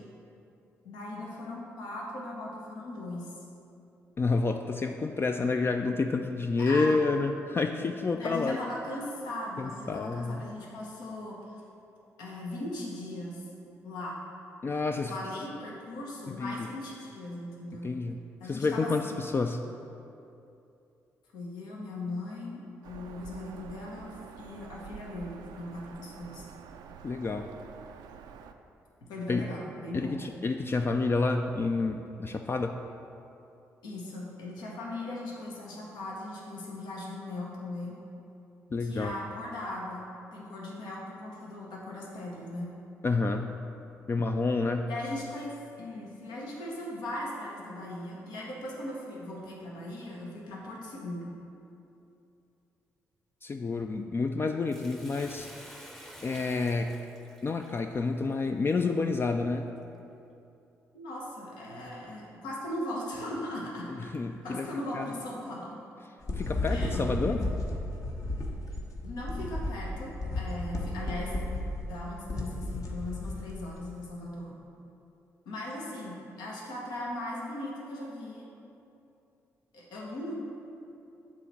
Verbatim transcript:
Da ida foram quatro e na volta foram dois. Na volta tá sempre com pressa, né? Já não tem tanto dinheiro, aí tem que A voltar gente já lá. tava cansado, já tava cansado. A Cansado. gente passou é, vinte dias lá. Ah, vocês... Tipo, além do percurso, mais Entendi, vinte dias, entendeu? entendi. A Vocês gente foi com tava quantas assim, pessoas? foi eu, minha mãe, o ex-marido dela e a filha dele. Foram quatro pessoas. Legal. Foi bem legal, Ele, bem ele que, ti- bom. ele que tinha família lá em, na Chapada? Isso, ele tinha família, a gente conheceu a Chapada, a gente conheceu o Riacho do Mel também. E Legal. a cor da água. Tem cor de mel por conta do- da cor das pedras, né? Aham. Meio marrom, né? E aí a gente conhece, isso, e aí a gente conheceu várias praias da Bahia. E aí depois, quando eu fui, voltei pra Bahia, eu fui pra Porto Seguro. Seguro. Muito mais bonito, muito mais. É, não arcaico, é muito mais. Menos urbanizado, né? Nossa, é... quase que eu não volto. Que Quase que deve eu não volto pra ficar. São Paulo. Fica perto de Salvador? Não fica perto, é, fi- aliás, dá uma distância assim, de pelo menos umas três horas pra Salvador. Mas assim, acho que é a praia mais bonita que eu já vi. Eu não